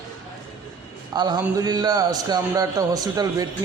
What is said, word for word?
আলহামদুলিল্লাহ আজকে আমরা একটা হসপিটাল বেড